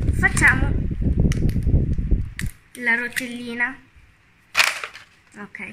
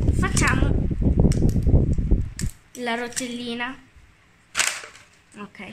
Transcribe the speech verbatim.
facciamo la rotellina. Ok,